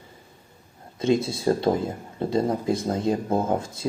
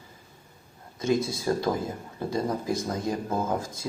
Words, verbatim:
в трійці святої людина пізнає Бога в цілому.